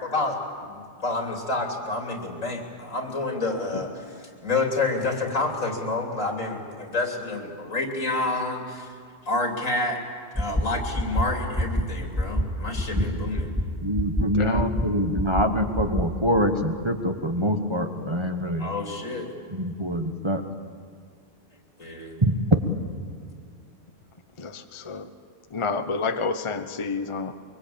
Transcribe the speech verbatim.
While, while I'm in stocks, I'm making bank. I'm doing the uh, military industrial complex mode. I've been investing in Raytheon, R C A T, uh, Lockheed Martin, everything, bro. My shit been booming. Yeah, you know, I've been fucking with Forex and crypto for the most part, but I ain't really. Oh shit. Looking forward to stocks. Yeah. That's what's up. Nah, but like I was saying, see, um.